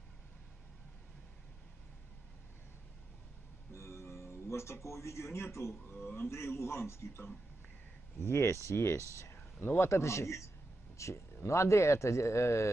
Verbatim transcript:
У вас такого видео нету? Андрей Луганский там. Есть, есть. Ну вот это... А, есть? Ну, Андрей, это... Э